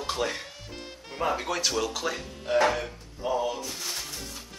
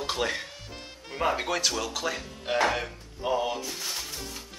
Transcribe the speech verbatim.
Ilkley. We might be going to Ilkley um, on